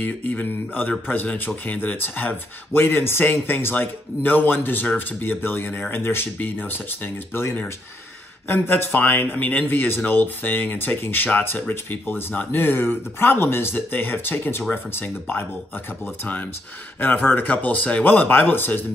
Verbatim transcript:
even other presidential candidates have weighed in saying things like, no one deserves to be a billionaire and there should be no such thing as billionaires. And that's fine. I mean, envy is an old thing and taking shots at rich people is not new. The problem is that they have taken to referencing the Bible a couple of times. And I've heard a couple say, well, in the Bible it says the